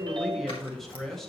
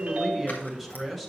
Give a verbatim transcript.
to alleviate her distress,